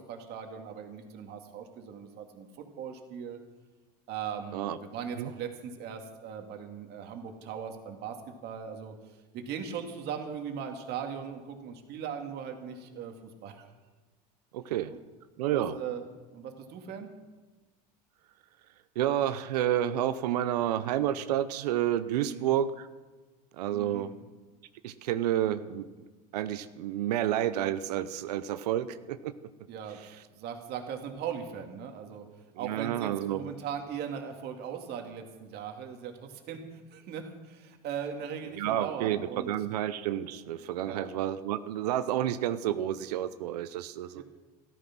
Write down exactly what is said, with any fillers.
Stadion, aber eben nicht zu einem H S V-Spiel, sondern das war zu einem Footballspiel. Ähm, ah. Wir waren jetzt auch letztens erst äh, bei den äh, Hamburg Towers beim Basketball. Also wir gehen schon zusammen irgendwie mal ins Stadion und gucken uns Spiele an, nur halt nicht äh, Fußball. Okay, naja. Was, äh, und was bist du Fan? Ja, äh, auch von meiner Heimatstadt äh, Duisburg. Also ich, ich kenne eigentlich mehr Leid als, als, als Erfolg. Ja, sagt sag das ein Pauli-Fan, ne? Also auch ja, wenn es jetzt also momentan eher nach Erfolg aussah die letzten Jahre, ist ja trotzdem ne, äh, in der Regel nicht ja, okay, die Vergangenheit stimmt. Die Vergangenheit ja. war, war, sah es auch nicht ganz so rosig aus bei euch. Das, das